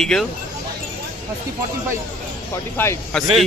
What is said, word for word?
Eagle. Husky forty-five. forty-five. Husky.